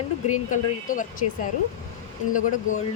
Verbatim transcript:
Green colour తో work చేశారు. ఇందులో కూడా గోల్డ్